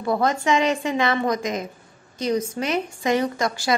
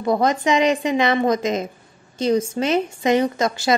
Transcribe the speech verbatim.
बहुत सारे ऐसे नाम होते हैं कि उसमें संयुक्त अक्षर